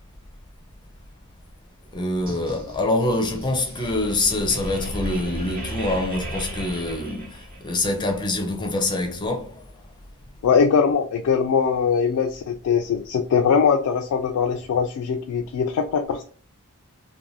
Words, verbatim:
Euh, alors, euh, je pense que ça, ça va être le, le tout, hein. Moi, je pense que euh, ça a été un plaisir de converser avec toi. Ouais, également, également, Emel, c'était, c'était vraiment intéressant de parler sur un sujet qui, qui est très, très